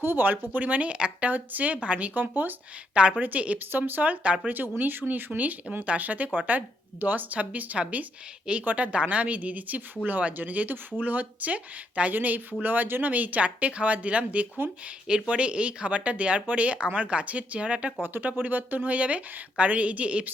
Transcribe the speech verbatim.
খুব অল্প পরিমাণে, একটা হচ্ছে ভার্মিকম্পোস্ট, তারপরে হচ্ছে এপসম সল্ট, তারপরে হচ্ছে উনিশ উনিশ উনিশ এবং তার সাথে কটা দশ ছাব্বিশ ছাব্বিশ এই কটা দানা আমি দিয়ে দিচ্ছি ফুল হওয়ার জন্য। যেহেতু ফুল হচ্ছে তাই জন্য এই ফুল হওয়ার জন্য আমি এই চারটে খাবার দিলাম। দেখুন এরপরে এই খাবারটা দেওয়ার পরে আমার গাছের চেহারাটা কতটা পরিবর্তন হয়ে যাবে, কারণ এই যে